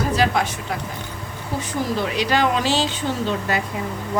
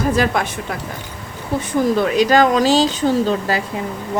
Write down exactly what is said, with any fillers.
হাজার পাঁচশো টাকা। খুব সুন্দর, এটা অনেক সুন্দর দেখেন।